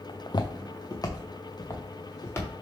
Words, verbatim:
(no speech)